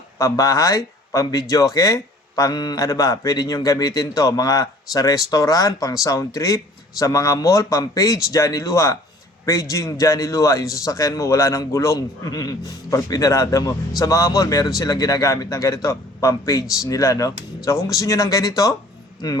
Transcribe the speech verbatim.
pambahay, pang videoke, pang ano ba, pwede nyo gamitin to, mga sa restaurant, pang sound trip, sa mga mall, pang page, Johnny Luha. Paging Johnny Luha, yung sasakyan mo, wala nang gulong pag pinarada mo. Sa mga mall, meron silang ginagamit ng ganito, pang page nila, no? So, kung gusto nyo ng ganito, hmm,